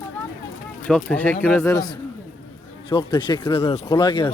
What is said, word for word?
Çok teşekkür ederiz. Çok teşekkür ederiz. Kolay gelsin.